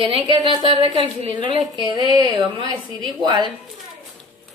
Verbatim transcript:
Tienen que tratar de que el cilindro les quede, vamos a decir, igual.